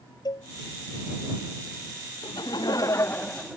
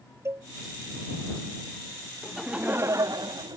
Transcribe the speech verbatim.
(no speech)